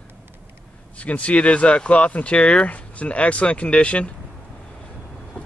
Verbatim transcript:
As you can see, it is a cloth interior. It's in excellent condition.